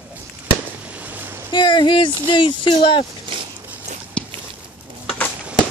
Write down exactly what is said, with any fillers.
Here, here's these two left.